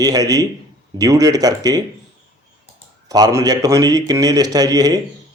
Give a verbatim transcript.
ਇਹ ਹੈ ਜੀ ਡਿਊ ਡੇਟ ਕਰਕੇ ਫਾਰਮ ਰਿਜੈਕਟ ਹੋਏ ਨੇ ਜੀ। ਕਿੰਨੇ ਲਿਸਟ ਹੈ ਜੀ ਇਹ